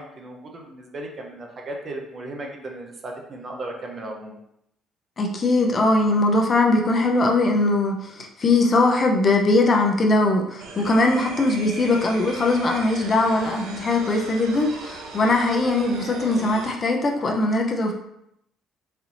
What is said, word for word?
يمكن وجوده بالنسبة لي كان من الحاجات الملهمة جدًا اللي ساعدتني إن أقدر أكمّل عمومًا. أكيد آه، يعني الموضوع فعلًا بيكون حلو أوي إنه في صاحب بيدعم كده و وكمان حتى مش بيسيبك أو يقول خلاص بقى أنا ما ليش دعوة، لأ دي حاجة كويسة جدًا، وأنا حقيقي يعني اتبسطت إني سمعت حكايتك وأتمنى لك التوفيق.